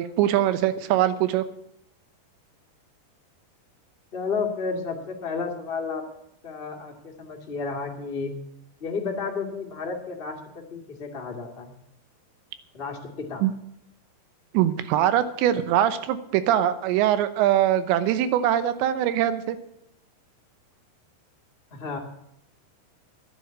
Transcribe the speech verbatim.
पूछो मेरे से, सवाल पूछो। चलो फिर सबसे पहला सवाल आपका आपके समक्ष ये रहा कि यही बता दो कि भारत के राष्ट्रपति किसे कहा जाता है, राष्ट्रपिता। भारत के राष्ट्रपिता यार गांधी जी को कहा जाता है मेरे ख्याल से। हाँ